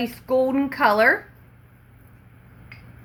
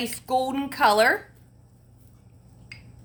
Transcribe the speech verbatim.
nice golden color.